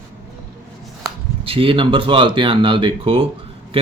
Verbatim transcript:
ਛੇ ਨੰਬਰ ਸਵਾਲ ਧਿਆਨ ਨਾਲ ਦੇਖੋ।